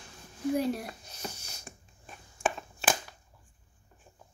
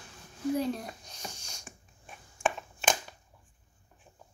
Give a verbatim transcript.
Bueno.